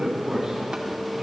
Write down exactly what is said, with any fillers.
Of course.